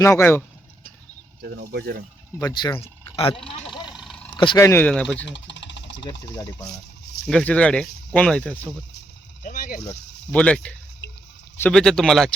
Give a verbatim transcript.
नाव काय हो? त्याचं नाव बजरंग. बजरंग. आज कसं काय नियोजन आहे बजरंग? घरचीच गाडी पळणार. घरचीच गाडी आहे. कोण व्हायचं सोबत? बुलेट. बुलेट. शुभेच्छा तुम्हाला.